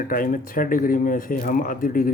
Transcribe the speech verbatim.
time है छः degree में से हम आधी डिग्री